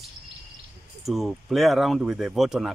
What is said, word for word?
to play around with the vote on